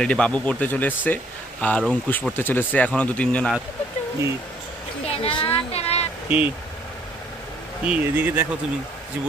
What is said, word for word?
এটি বাবু পড়তে চলে এসছে আর অঙ্কুশ পড়তে চলে এসছে, এখনো দু তিনজন আর কি কি কি এদিকে দেখো তুমি।